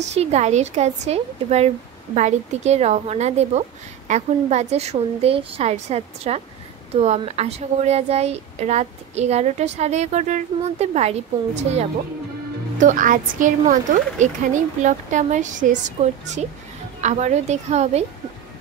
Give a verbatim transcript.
আসি গাড়ির কাছে, এবার বাড়ির দিকে রওনা দেব। এখন বাজে সন্ধে সাড়ে সাতটা। তো আশা করা যায় রাত এগারোটা সাড়ে এগারোটার মধ্যে বাড়ি পৌঁছে যাব। তো আজকের মতো এখানেই ব্লগটা আমার শেষ করছি। আবারও দেখা হবে